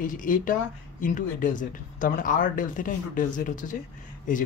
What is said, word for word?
এই যে এটা ইন্টু এ ডেল জেড, তার মানে আর del theta into del Z হচ্ছে যে এই যে